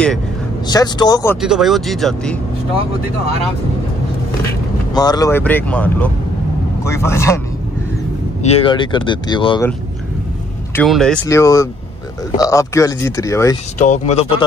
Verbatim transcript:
शायद स्टॉक होती तो भाई वो जीत जाती, स्टॉक होती तो आराम से मार लो भाई, ब्रेक मार लो, कोई फायदा नहीं। ये गाड़ी कर देती है पागल, ट्यून्ड है इसलिए वो आपकी वाली जीत रही है भाई। स्टॉक में तो पता